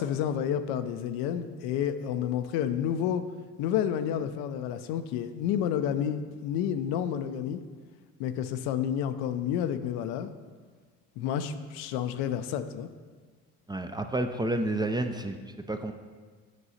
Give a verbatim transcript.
se faisait envahir par des aliens et on me montrait une nouveau, nouvelle manière de faire des relations qui est ni monogamie, ni non-monogamie, mais que ça s'aligne encore mieux avec mes valeurs. Moi, je changerais vers ça, tu vois. Ouais, après, le problème des aliens, c'est que tu sais pas comment